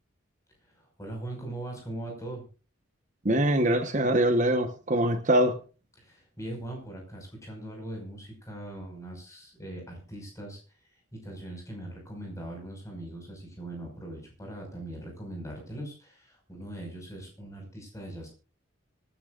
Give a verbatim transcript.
Hola Juan, ¿cómo vas? ¿Cómo va todo? Bien, gracias a Dios, Leo. ¿Cómo has estado? Bien Juan, por acá escuchando algo de música, unas eh, artistas y canciones que me han recomendado algunos amigos, así que bueno, aprovecho para también recomendártelos. Uno de ellos es un artista de jazz